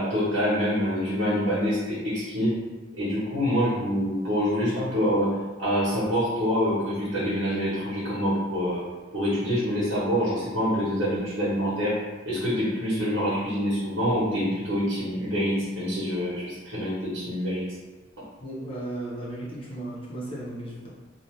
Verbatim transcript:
total, même, heu, du mal à libanais, c'était exquis et du coup, moi, je vou bon, je voulais juste un peu, heu, à savoir toi, heu, que vu que tu as déménagé à l'étranger comme moi pour, heu, pour étudier, je voulais savoir, je sais pas, un peu tes habitudes alimentaires. Est-ce que tu es plus le genre à cuisiner souvent ou tu es plutôt team Uber Eats? Même si je je sais très bien que tu es team Uber Eats. Bon, heu, la vérité que tu m'as tu m'as assez à ma question.